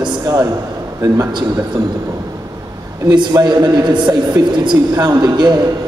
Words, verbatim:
the sky than matching the Thunderball. In this way, it meant you could save fifty-two pounds a year